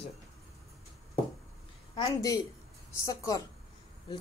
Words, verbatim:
عندي السكر